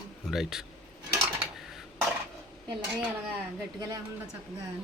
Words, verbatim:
Right. గట్టిగా లేకుండా చక్కగా